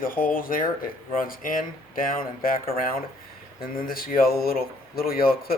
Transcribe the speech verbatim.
The holes there, it runs in, down, and back around, and then this yellow little little yellow clip